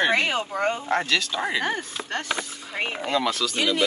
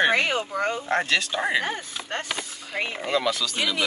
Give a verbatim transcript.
Trail, bro. I just started. That's that's crazy. I got my sister in the back.